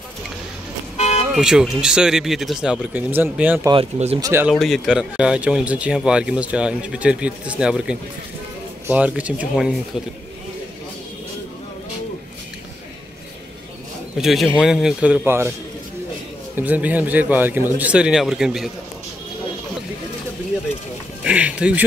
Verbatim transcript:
Who you sorry be it is never can. Imsan behind park must allowed yet. I joined the park must be repeat this never can. Park him to one. Which you one in his color park. Imsan behind the park must be sorry never can be it.